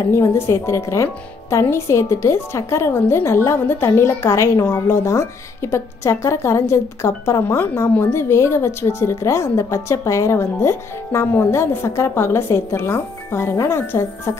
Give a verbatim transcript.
தண்ணி வந்து சேர்த்துருக்கிறேன். தண்ணி சேர்த்துட்டு சர்க்கரை வந்து நல்லா வந்து தண்ணியில் கரையணும், அவ்வளோதான். இப்போ சர்க்கரை கரைஞ்சதுக்கு அப்புறமா நாம் வந்து வேக வச்சு வச்சுருக்கிற அந்த பச்சை பயிரை வந்து நாம் வந்து அந்த சர்க்கரை பாகில் சேர்த்துடலாம். பாருங்கள், நான் ச சர்க்கரை